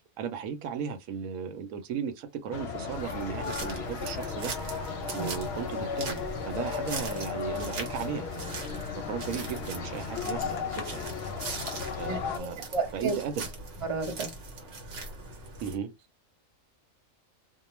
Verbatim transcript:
أنا باحييكِ عليها في ال أنتِ قُلتِ لي إنِّك خدتِ قرار انفصال رغم نهائي سلوكيات الشخص ده، وكنتِ ضدها، فده حاجة يعني أنا باحييكِ عليها، ده قرار جميل جدًا مش أي حد ياخده على فكرة يعني، آآ فأنتِ قادرة. القرار ده. اهم.